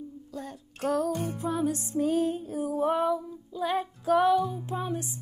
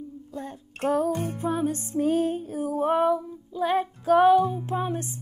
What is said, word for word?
let go, promise me you won't let go, promise me.